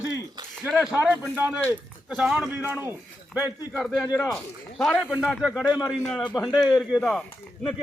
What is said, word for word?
ਜਿਹੜੇ ਸਾਰੇ ਪਿੰਡਾਂ ਦੇ ਕਿਸਾਨ ਵੀਰਾਂ ਨੂੰ ਬੇਨਤੀ ਕਰਦੇ ਆ, ਜਿਹੜਾ ਸਾਰੇ ਪਿੰਡਾਂ 'ਚ ਗੜੇਮਾਰੀ ਨਾਲ ਬਠਿੰਡੇ ਏਰੀਏ ਦਾ